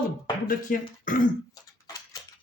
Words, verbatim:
buradaki